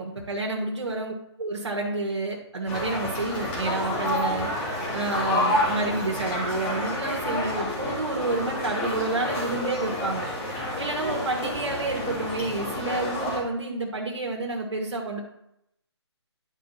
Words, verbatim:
இப்ப கல்யாணம் முடிஞ்சு வரவங்களுக்கு ஒரு சடங்கு அந்த மாரி நம்ம செய்வோம். ஏன்னா ஆ மறுபிடி சடங்கு அந்த மாதிரிலாம் செய்வோம். எப்போதும் ஒரு ஒரு மாரி தள்ளிதான் இருந்தே வைப்பாங்க. இல்லன்னா ஒரு பண்டிகையாவே இருக்கட்டுமே! சில ஊர்ல வந்து இந்த பண்டிகைய வந்து நாங்க பெருசா கொண்டா